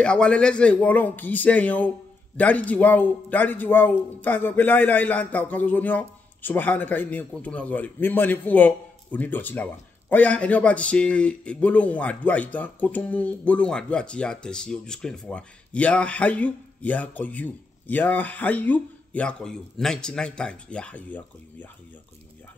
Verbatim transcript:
àwa lẹ́lẹ́ṣẹ̀ ìwọ Ọlọ́run kì í ṣe èèyàn o dáríjì wá o dáríjì wá o tá sọ pé la ilaha illa anta ọ̀kan ṣoṣo ni ọ́ subhanaka inni kuntu minaz zalimin mímọ́ ni fún ọ onídọ̀tí la wà. Ọ̀yá ẹni ó bá ti ṣe gbólóhùn àdúrà yìí tán kó tún mú gbólóhùn àdúrà tí a tẹ̀ sí ojú screen fún wa ya hayyu ya qayyum ya hayyu ya qayyum ninety nine times ya hayyu ya qayyum ya hayyu ya qayyum ya